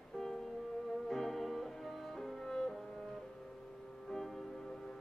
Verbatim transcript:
(no speech)